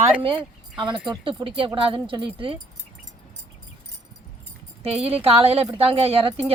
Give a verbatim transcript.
யாருமே அவனை தொட்டு பிடிக்கக்கூடாதுன்னு சொல்லிட்டு டெய்லி காலையில் இப்படி தாங்க இறத்திங்க